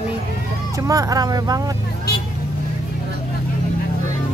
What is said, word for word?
Cuma ramai banget.